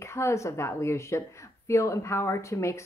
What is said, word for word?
because of that leadership, feel empowered to make